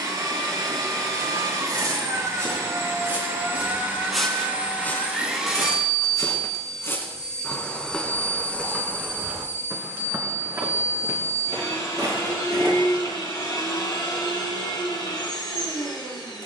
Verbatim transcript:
(no speech)